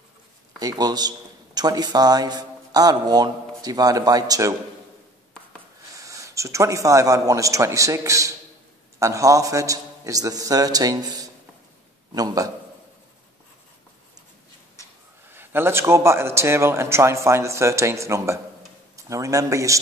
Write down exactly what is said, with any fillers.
equals twenty-five add one divided by two. So twenty-five add one is twenty-six, and half it is the thirteenth number. Now let's go back to the table and try and find the thirteenth number. Now remember, you